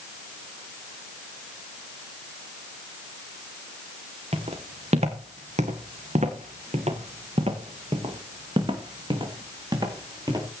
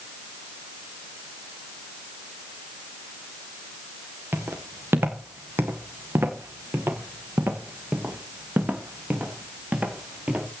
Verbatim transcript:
(no speech)